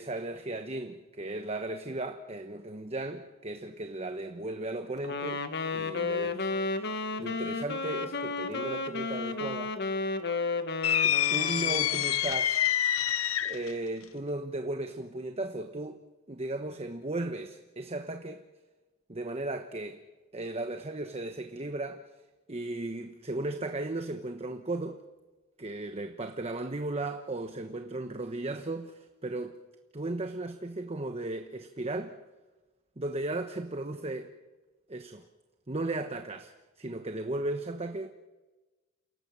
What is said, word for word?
esa energía yin, que es la agresiva, en un yang, que es el que la devuelve al oponente. Y lo interesante es que teniendo la técnica adecuada, tú no utilizas, eh, tú no devuelves un puñetazo, tú, digamos, envuelves ese ataque de manera que el adversario se desequilibra y según está cayendo se encuentra un codo que le parte la mandíbula o se encuentra un rodillazo, pero tú entras en una especie como de espiral donde ya se produce eso. No le atacas, sino que devuelves ese ataque